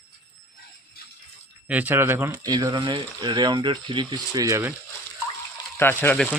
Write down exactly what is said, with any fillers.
এছাড়া দেখুন এই ধরনের রাউন্ডের থ্রি পিস পেয়ে যাবেন। তাছাড়া দেখুন